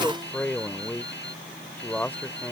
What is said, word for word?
so frail and weak. She lost her family.